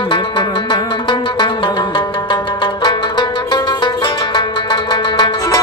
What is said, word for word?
பிறந்த